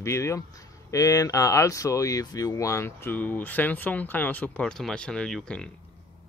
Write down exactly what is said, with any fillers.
video. And uh, also, if you want to send some kind of support to my channel, you can